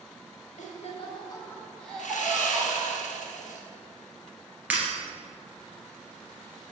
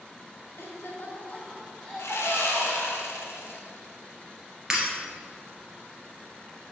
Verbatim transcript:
(no speech)